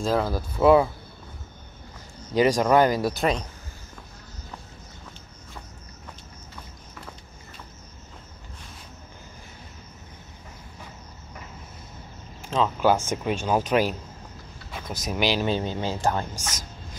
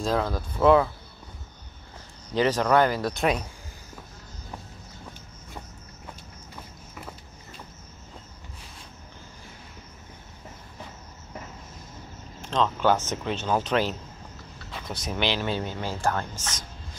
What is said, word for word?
There on that floor there is arriving the train. Oh, classic regional train. I've seen many many many times.